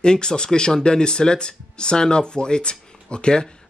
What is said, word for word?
ink subscription, then you select sign up for it. Okay,